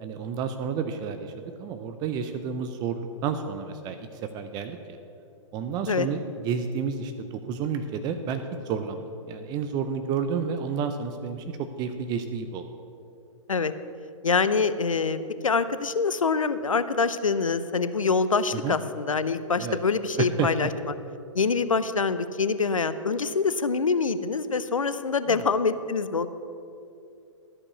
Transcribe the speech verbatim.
Hani, ondan sonra da bir şeyler yaşadık ama orada yaşadığımız zorluktan sonra mesela ilk sefer geldik ya, ondan Evet. sonra gezdiğimiz, işte, dokuz on ülkede ben hiç zorlanmadım. Yani en zorunu gördüm ve ondan sonrası benim için çok keyifli geçti gibi oldu. Evet. Yani, eee, peki arkadaşınla sonra arkadaşlığınız, hani, bu Hı yoldaşlık hı. aslında, hani, ilk başta Evet. böyle bir şeyi paylaşmak, yeni bir başlangıç, yeni bir hayat. Öncesinde samimi miydiniz ve sonrasında Evet. devam ettiniz mi?